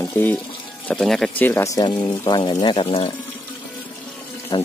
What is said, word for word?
Nanti jatuhnya kecil, kasihan pelanggannya karena